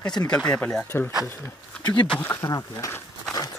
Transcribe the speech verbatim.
कैसे निकलते हैं पहले यार। चलो चलो चलो, क्योंकि बहुत खतरनाक है यार।